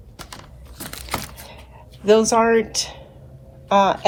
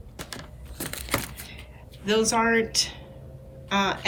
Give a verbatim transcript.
Those aren't uh,